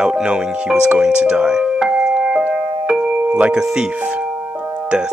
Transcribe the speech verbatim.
out knowing he was going to die. Like a thief,